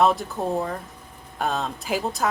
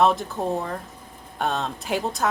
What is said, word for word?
wall decor, um, tabletop